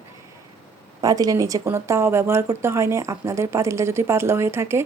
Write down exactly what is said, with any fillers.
পাতিলের নিচে কোনো তাওয়া ব্যবহার করতে হয় না। আপনাদের পাতিলটা যদি পাতলা হয়ে থাকে